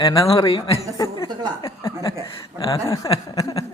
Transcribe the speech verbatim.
എന്നാന്ന് പറയും?